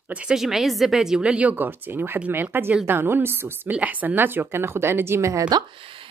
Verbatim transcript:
غتحتاجي معايا الزبادي ولا اليوغورت، يعني واحد المعلقه ديال دانون مسوس من الاحسن ناتور، كناخذ انا ديما هذا.